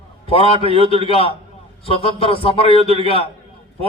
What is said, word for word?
పోరాట యోధుడిగా, స్వతంత్ర సమర యోధుడిగా